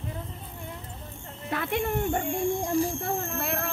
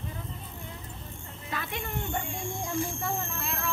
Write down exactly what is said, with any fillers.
Dati nung birthday ni Amiga, wala.